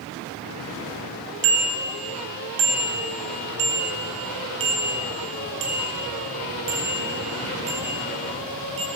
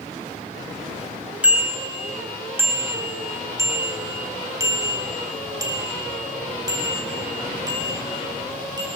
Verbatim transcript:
(no speech)